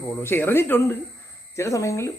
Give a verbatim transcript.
പോകുന്നു. പക്ഷെ എറിഞ്ഞിട്ടുണ്ട് ചില സമയങ്ങളിൽ